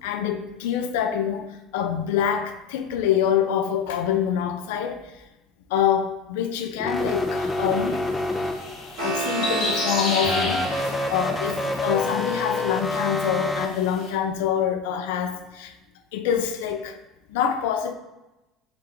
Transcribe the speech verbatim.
and it gives that, you know, a black thick layer of a carbon monoxide, uh, which you can like um, see it in the form of, you know, uh, if uh, somebody has lung cancer and the lung cancer uh, has, it is like not possible